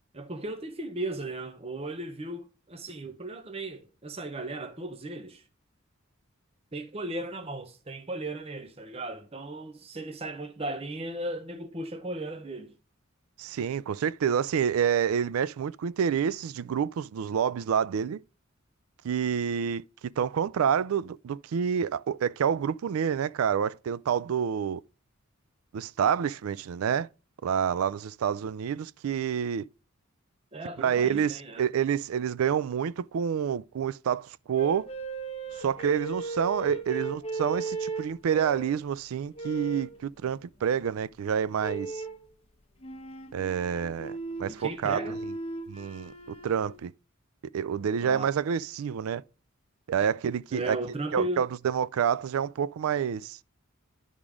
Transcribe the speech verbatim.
É porque não tem firmeza, né? Ou ele viu. Assim, o problema também, essa galera, todos eles, tem coleira na mão, tem coleira neles, tá ligado? Então, se ele sai muito da linha, o nego puxa a coleira deles. Sim, com certeza. Assim, é, ele mexe muito com interesses de grupos dos lobbies lá dele que que estão contrário do, do, do que é que é o grupo nele, né, cara? Eu acho que tem o tal do, do establishment, né? Lá, lá nos Estados Unidos que que É, todo para país eles tem, e- né? eles eles ganham muito com, com o status quo, só que eles não são e- eles não são esse tipo de imperialismo assim que que o Trump prega, né? Que já é mais é, mais Quem focado prega? em, em- o Trump. E- O dele já é mais Ah, agressivo, né? Aí aquele que, é, o aquele que Trump. é, o que é o dos democratas já é um pouco mais.